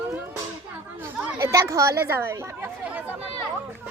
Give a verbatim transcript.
এতিয়া ঘৰলৈ যাম আমি।